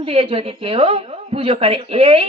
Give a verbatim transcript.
দিয়ে যদি কেউ পুজো করে, এই